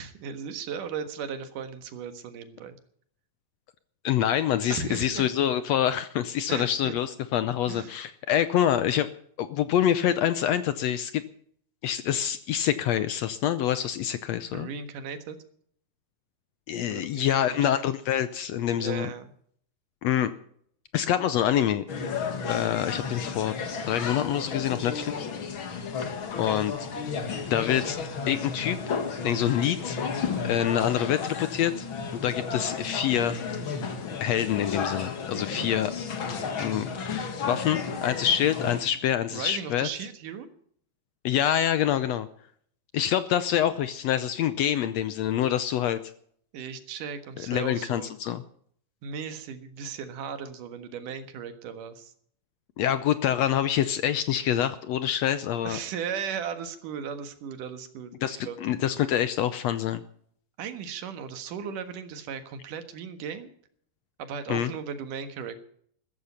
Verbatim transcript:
Ja, sicher, oder jetzt, weil deine Freundin zuhört, so nebenbei. Nein, man siehst, siehst sowieso vor, siehst vor einer Stunde losgefahren nach Hause. Ey, guck mal, ich hab, obwohl mir fällt eins ein tatsächlich, es gibt, ich, es, Isekai ist das, ne? Du weißt, was Isekai ist, oder? Reincarnated? Äh, Oder Ja, in einer anderen Welt, in dem Sinne. ja, Mm. Es gab mal so ein Anime, äh, ich habe den vor drei Monaten oder so gesehen auf Netflix. Und da wird irgendein Typ, irgend so ein Need, in eine andere Welt teleportiert. Und da gibt es vier Helden in dem Sinne. Also vier mm, Waffen. Eins ist Schild, eins ist Speer, eins ist Rising of the Schwert. Shield Hero? Ja, ja, genau, genau. Ich glaube, das wäre auch richtig nice. Das ist wie ein Game in dem Sinne, nur dass du halt Ich check, und es wäre auch leveln kannst und so so. mäßig, bisschen Harem, so wenn du der Main Character warst. Ja, gut, daran habe ich jetzt echt nicht gedacht, ohne Scheiß, aber Ja, ja, alles gut, alles gut, alles gut. das, Ich glaube, das könnte echt auch Fun sein. eigentlich schon, oder Solo-Leveling, das war ja komplett wie ein Game, aber halt auch Mhm. nur, wenn du Main Character